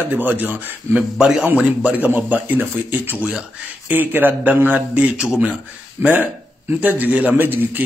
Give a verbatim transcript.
de ba diyan me bari an woni barika ma ba ina fo e chugoya e kera danga de chugomina me nte jigela me jigi